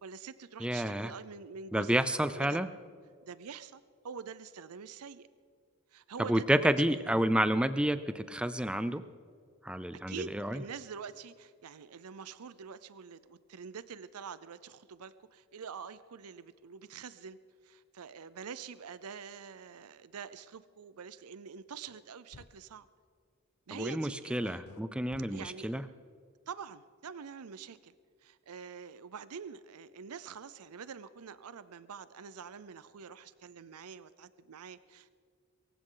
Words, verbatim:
والّا الست تروح تشتري ياه! آه من من ده جوزها بيحصل مثلًا، فعلًا؟ ده بيحصل، هو ده الاستخدام السيء، هو طب ده اللي والdata دي أو بنسميه المعلومات ديّة بتتخزن عنده على ال عند أكيد الAI؟ الناس دلوقتي يعني اللي مشهور دلوقتي واللي والترندات اللي طالعة دلوقتي خدوا بالكم الAI كل اللي بتقولوه بيتخزن، فبلاش يبقى ده ده أسلوبكم بلاش لإن انتشرت أوي بشكل صعب، ما طب وإيه هي دي ال المشكلة؟ ممكن يعمل يعني مشكلة؟ طبعًا، طبعًا يعمل مشاكل، آآ وبعدين آآ الناس خلاص يعني بدل ما كنا نقرّب من بعض، أنا زعلان من أخويا أروح أتكلم معاه وأتعاتب معاه،